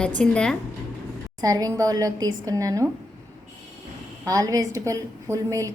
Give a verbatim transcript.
నచ్చిందా? సర్వింగ్ బౌల్లోకి తీసుకున్నాను. All vegetable full meal